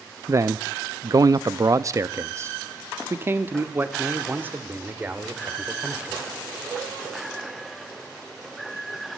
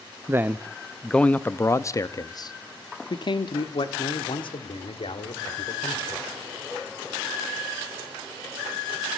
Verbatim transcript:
Then, going up a broad staircase, we came to meet what may once have been the Gallery of Technical Chemistry.